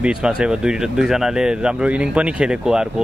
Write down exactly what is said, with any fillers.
बीचमा चाहिँ अब दुई दुईजनाले राम्रो इनिङ पनि खेलेको अर्को